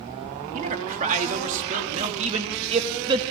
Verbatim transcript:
He never cries over spilled milk, even if the